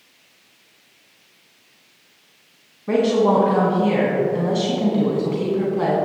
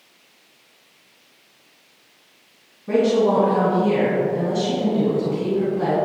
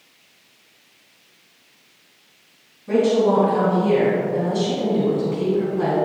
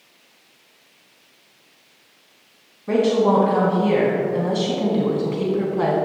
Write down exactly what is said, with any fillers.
Rachel won't come here unless she can do it to keep her pledge.